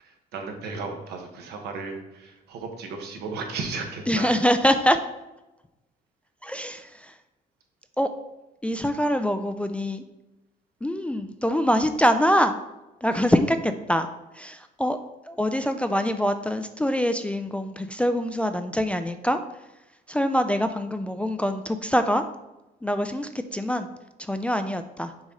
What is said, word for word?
나는 배가 고파서 그 사과를 허겁지겁 씹어먹기 시작했다. 어, 이 사과를 먹어보니, 음, 너무 맛있지 않아? 라고 생각했다. 어, 어디선가 많이 보았던 스토리의 주인공 백설공주와 난장이 아닐까? 설마 내가 방금 먹은 건 독사가? 라고 생각했지만 전혀 아니었다.